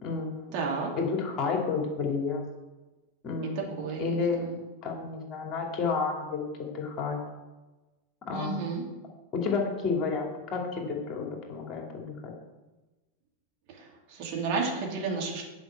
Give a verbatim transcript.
М. Так. Идут хайкают в лес, И м, такое есть, или да. там, не знаю, на океан едут отдыхать. А, Мгм. у тебя какие варианты? Как тебе природа помогает отдыхать? Слушай, ну раньше ходили на шаш